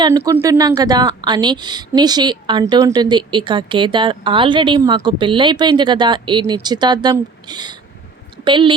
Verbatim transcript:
అనుకుంటున్నాం కదా అని నిషి అంటూ ఉంటుంది. ఇక కేదార్ ఆల్రెడీ మాకు పెళ్ళైపోయింది కదా, ఈ నిశ్చితార్థం పెళ్ళి